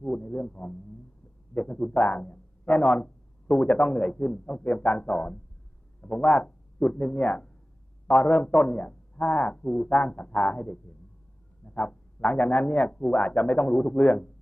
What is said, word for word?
พูดในเรื่องของเด็กเป็นศูนย์กลางเนี่ยแน่นอนครูจะต้องเหนื่อยขึ้นต้องเตรียมการสอนผมว่าจุดหนึ่งเนี่ยตอนเริ่มต้นเนี่ยถ้าครูสร้างศรัทธาให้เด็กเห็นนะครับหลังจากนั้นเนี่ยครูอาจจะไม่ต้องรู้ทุกเรื่อง